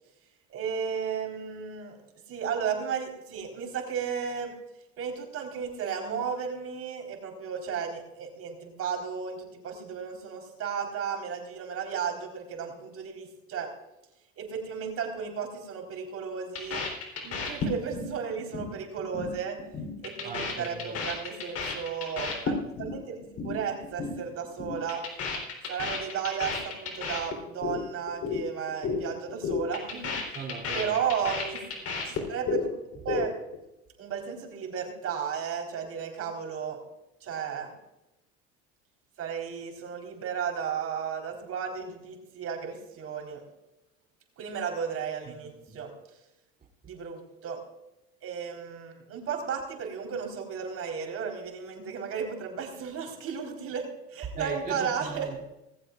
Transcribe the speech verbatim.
Ehm, sì, allora, prima di... sì, mi sa che prima di tutto anche io inizierei a muovermi e proprio, cioè, ni- e niente, vado in tutti i posti dove non sono stata, me la giro, me la viaggio, perché da un punto di vista, cioè, effettivamente alcuni posti sono pericolosi, perché le persone lì sono pericolose e quindi Ah, mi ok. darebbe un grande senso, principalmente di sicurezza essere da sola. Saranno dei bias appunto da donna che va in viaggio da sola, No, no, però ci, ci sarebbe comunque un bel senso di libertà, eh? Cioè dire cavolo, cioè sarei, sono libera da, da sguardi, giudizi e aggressioni. Quindi me la godrei all'inizio, di brutto. Ehm, un po' a sbatti perché comunque non so guidare un aereo, ora mi viene in mente che magari potrebbe essere una skill utile da Eh, io so, imparare.